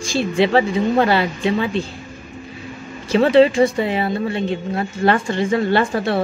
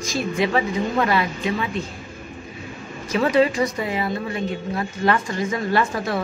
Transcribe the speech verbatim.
chi zepa de ngumara zemadi kema to trust ya namalangi last result last